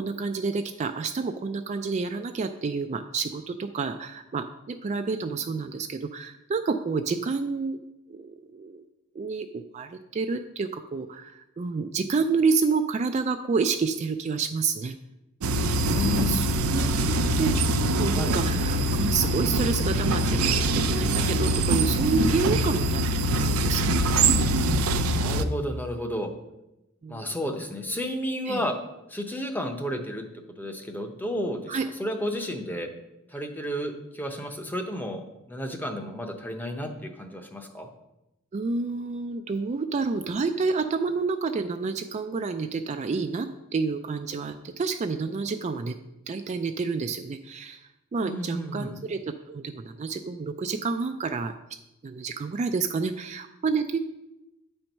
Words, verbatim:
こんな感じでできた、明日もこんな感じでやらなきゃっていう、まあ、仕事とか、まあ、ね、プライベートもそうなんですけど、なんかこう時間に追われてるっていうか、こう、うん、時間のリズムを体がこう意識している気はしますね。ああ、それってちょっとなんか、ああ、すごいストレスが溜まってるからできないんだけどとかいう、そういう嫌悪感みたいなのがあるんですかね。なるほどなるほど。うん。まあ、そうですね。睡眠ええ。はしちじかん取れてるってことですけど、どうですか？はい。それはご自身で足りてる気はします？それともななじかんでもまだ足りないなっていう感じはしますか？うーん、どうだろう。だいたい頭の中でななじかんぐらい寝てたらいいなっていう感じはあって、確かにななじかんはね、だいたい寝てるんですよね。まあ、うんうん若干ずうん。れたとでもななじかん、ろくじかんはんからななじかんぐらいですかね。は寝て